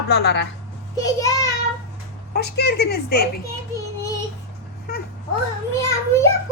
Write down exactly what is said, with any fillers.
ablalara. Selam. Hoş geldiniz de bir. Hoş geldiniz. Hı. O, miyav, miyav.